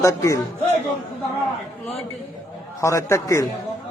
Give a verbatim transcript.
Takil. Hore takil.